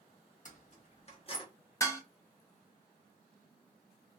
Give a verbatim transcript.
(no speech)